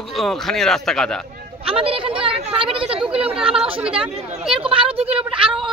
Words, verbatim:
খানি রাস্তা কাদা। আমাদের এখান থেকে প্রাইভেটে যেতে দু কিলোমিটার আমার অসুবিধা, এরকম আরো দু কিলোমিটার আরো